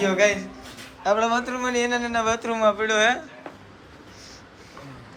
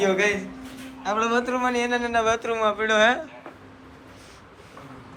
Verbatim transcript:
guys આપણા બાથરૂમમાં એના નાના બાથરૂમમાં પડ્યો હે